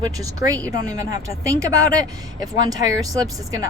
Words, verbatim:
which is great. You don't even have to think about it. If one tire slips, it's going to